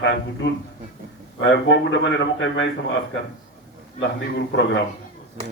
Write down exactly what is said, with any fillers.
xaalis bu tuut waaye boobu dama ne dama koy may sama askan ndax livre programme